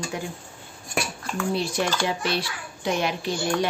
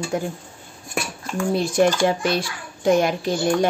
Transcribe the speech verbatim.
तर मी मिरच्याचा पेस्ट तयार केलेला